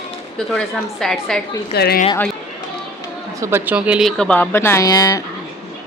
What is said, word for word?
तो थोड़ा सा हम सैड सैड फील कर रहे हैं। और सो बच्चों के लिए कबाब बनाए हैं,